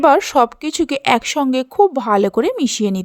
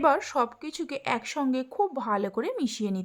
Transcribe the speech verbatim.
এবার সব কিছুকে একসঙ্গে খুব ভালো করে মিশিয়ে নিতে